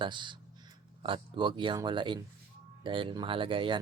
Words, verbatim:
at huwag yang walain dahil mahalaga yan.